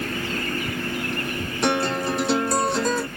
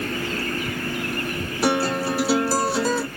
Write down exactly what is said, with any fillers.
(no speech)